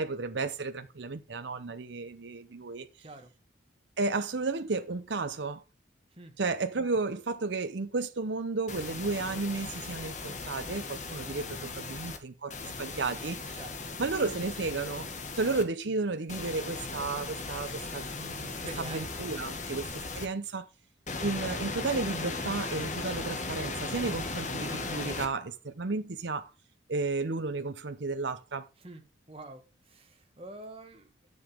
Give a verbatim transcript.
potrebbe essere tranquillamente la nonna di di di lui. Chiaro. È assolutamente un caso. Mh. ceh, è proprio il fatto che in questo mondo quelle due anime si siano incontrate, qualcuno direbbe probabilmente in corpi sbagliati, Certo. ma loro se ne fregano. ceh loro decidono di vivere questa questa questa questa Esperienza. avventura, sì, questa esperienza in in totale libertà e in totale trasparenza, sia nei confronti di chi comunica esternamente, sia, ehm, l'uno nei confronti dell'altra. Mh, wow. Uhm